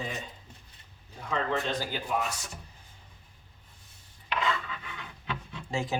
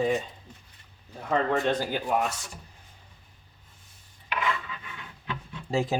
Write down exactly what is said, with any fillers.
the, the hardware doesn't get lost. They can